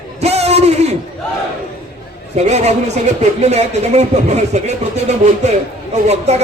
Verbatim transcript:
सगळ्या बाजूने सगळे पेटलेले आहेत, त्याच्यामुळे सगळे प्रत्येक बोलतोय वक्ता